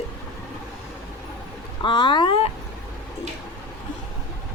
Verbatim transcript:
I